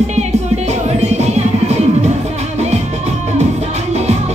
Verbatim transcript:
(no speech)